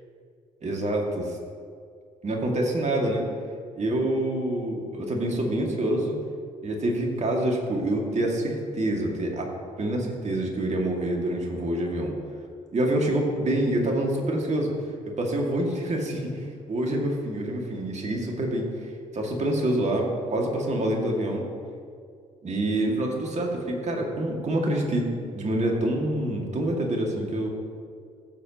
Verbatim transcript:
Exato. Não acontece nada, né? Eu, eu também sou bem ansioso. Já teve casos, tipo, eu ter a certeza, eu ter a plena certeza de que eu iria morrer durante o voo de avião. E o avião chegou bem, eu tava super ansioso. Eu passei o voo inteiro assim, hoje é meu fim, hoje é meu fim. E cheguei super bem. Tava super ansioso lá, quase passando mal dentro do avião. E no final tudo certo. Eu fiquei, cara, como, como eu acreditei de maneira tão, tão verdadeira assim que eu